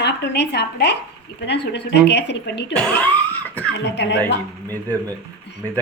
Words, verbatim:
சாப்பிட்டோன்னே சாப்பிட இப்போ தான் சுட சுட கேசரி பண்ணிட்டு வரேன். நல்லா தளர்வா